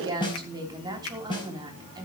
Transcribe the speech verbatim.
began to make a natural almanac